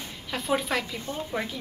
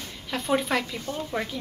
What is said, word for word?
have forty-five people working